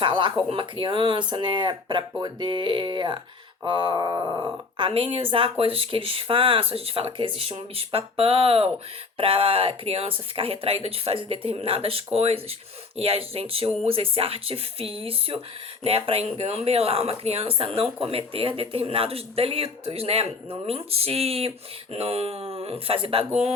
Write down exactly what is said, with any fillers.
falar com alguma criança, né, para poder uh, amenizar coisas que eles façam. A gente fala que existe um bicho-papão para a criança ficar retraída de fazer determinadas coisas. E a gente usa esse artifício, né, para engambelar uma criança a não cometer determinados delitos, né? Não mentir, não fazer bagunça.